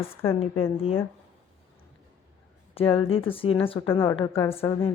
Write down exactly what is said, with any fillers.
ਕਰਨੀ ਪੈਂਦੀ ਆ। ਜਲਦੀ ਤੁਸੀਂ ਇਹਨਾਂ ਸੂਟਾਂ ਦਾ ਆਰਡਰ ਕਰ ਸਕਦੇ ਹੋ।